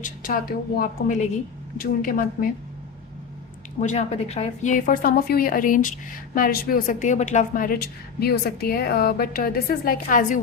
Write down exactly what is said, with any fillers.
चाहते हो वो आपको मिलेगी जून के मंथ में, मुझे यहाँ पे दिख रहा है। ये फॉर सम ऑफ यू ये अरेंज्ड मैरिज भी हो सकती है, बट लव मैरिज भी हो सकती है, but this is like as you